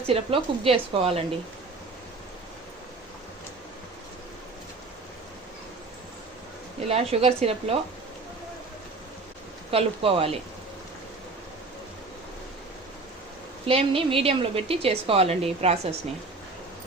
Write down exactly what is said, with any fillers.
సిరప్లో cook చేసుకోవాలండి. ఇలా sugar సిరప్లో కలుపుకోవాలి. ఫ్లేమ్ని మీడియంలో పెట్టి చేసుకోవాలండి ఈ ప్రాసెస్ని.